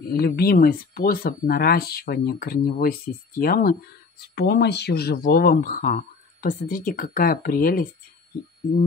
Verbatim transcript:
любимый способ наращивания корневой системы с помощью живого мха. Посмотрите, какая прелесть.